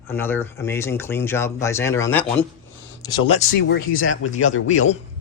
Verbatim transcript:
Another amazing clean job by Xander on that one. So let's see where he's at with the other wheel.